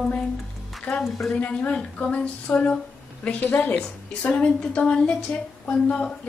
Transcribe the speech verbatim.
comen carne, proteína animal, comen solo vegetales y solamente toman leche cuando